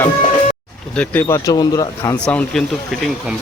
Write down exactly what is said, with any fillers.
তো দেখতেই পাচ্ছ বন্ধুরা, খান সাউন্ড কিন্তু ফিটিং কমপ্লিট।